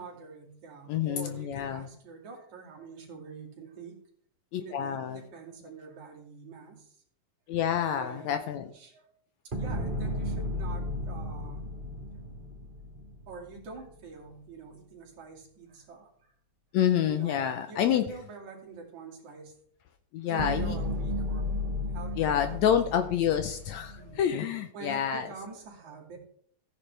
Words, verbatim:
Moderate, yeah. Or Mm-hmm. you can Yeah. ask your doctor how many sugar you can take. And it de- Yeah. depends on your body mass. Yeah, And definitely. sh- yeah, and then you should not, uh, or you don't fail, you know, eating a sliced pizza. You Mm-hmm. know, Yeah. you I can mean, fail by letting that one slice yeah, during your y- week or healthy yeah, don't eating. abuse. Mhm. When it Yes. becomes a habit,